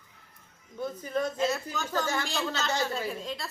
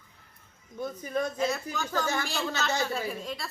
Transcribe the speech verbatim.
বলছিল যে প্রথম মেন পার্টটা দেখেন, এটা